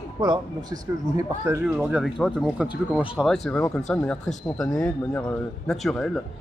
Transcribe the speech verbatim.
Voilà, donc c'est ce que je voulais partager aujourd'hui avec toi, te montrer un petit peu comment je travaille. C'est vraiment comme ça, de manière très spontanée, de manière euh, naturelle.